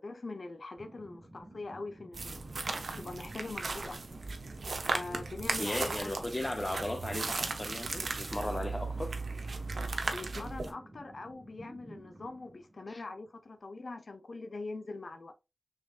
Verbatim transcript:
الصيف من الحاجات المستعصية أوي في النزول، بتبقى محتاجة مجهود أكتر، فبنعمل يعني يعني المفروض يلعب العضلات عليها أكتر، يعني يتمرن عليها أكتر بيتمرن أكتر أو بيعمل النظام وبيستمر عليه فترة طويلة عشان كل ده ينزل مع الوقت.